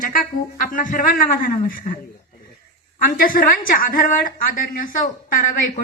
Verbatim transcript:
काकू, आपणा सर्वांना माझा नमस्कार. आमच्या सर्वांच्या आधारवड आदरणीय सौ ताराबाई